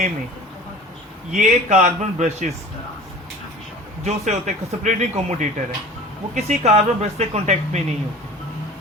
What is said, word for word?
में ये carbon brushes जो से होते हैं सेपरेटिंग कम्यूटेटर है, वो किसी कार्बन ब्रश से कॉन्टेक्ट में नहीं होते।